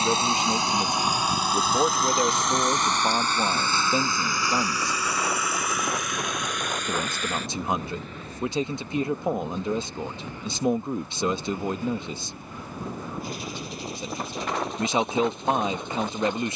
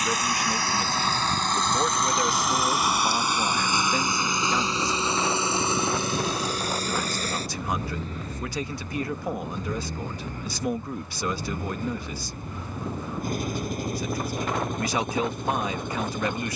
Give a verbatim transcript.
Revolutionary Commission. Report where there are stores of barbed wire, fencing, guns. We reached about two hundred. We're taken to Peter Paul under escort, in small groups so as to avoid notice. We shall kill five counter-revolutionaries.